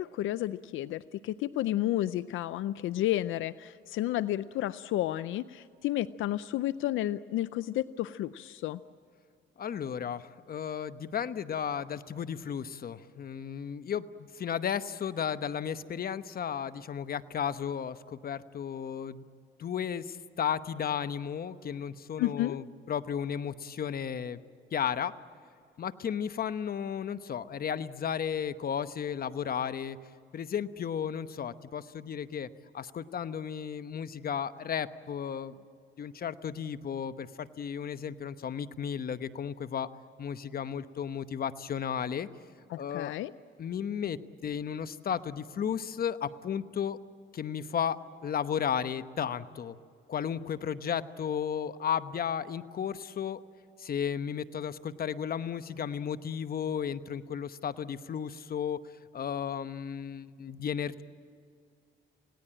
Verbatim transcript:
Curiosa di chiederti che tipo di musica o anche genere, se non addirittura suoni, ti mettano subito nel nel cosiddetto flusso. Allora, uhm, dipende da dal tipo di flusso. Mhmm, io fino adesso da dalla mia esperienza, diciamo che a caso ho scoperto due stati d'animo che non Mh-mh. sono proprio un'emozione chiara, ma che mi fanno, non so, realizzare cose, lavorare. Per esempio, non so, ti posso dire che ascoltandomi musica rap eh, di un certo tipo, per farti un esempio, non so, Meek Mill che comunque fa musica molto motivazionale, uhm, Okay. mi mette in uno stato di flux, appunto, che mi fa lavorare tanto. Qualunque progetto abbia in corso, se mi metto ad ascoltare quella musica mi motivo, entro in quello stato di flusso, uhm, di ener